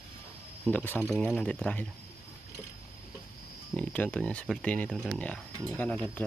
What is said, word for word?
Untuk ke sampingnya nanti terakhir. Ini contohnya seperti ini teman-teman ya. Ini kan ada